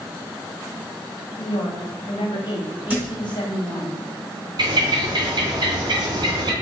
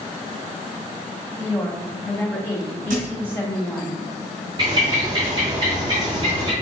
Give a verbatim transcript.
New York, November eighth, eighteen seventy-one.